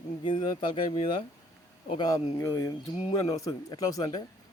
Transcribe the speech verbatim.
కింద తలకాయ మీద ఒక జుమ్మున వస్తుంది. ఎట్లా వస్తుంది అంటే